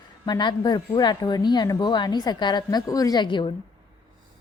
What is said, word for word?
मनात भरपूर आठवणी, अनुभव आणि सकारात्मक ऊर्जा घेऊन.